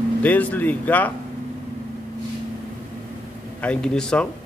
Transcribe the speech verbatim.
desligar a ignição